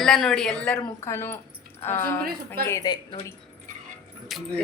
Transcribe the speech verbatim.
ಎಲ್ಲ ನೋಡಿ ಎಲ್ಲರ ಮುಖನೂ ಹಂಗೆ ಇದೆ ನೋಡಿ.